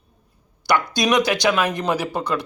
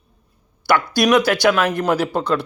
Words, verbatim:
ताकदीनं त्याच्या नांगीमध्ये पकडतो.